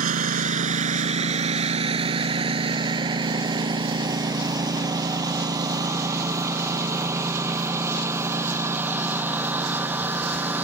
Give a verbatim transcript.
(no speech)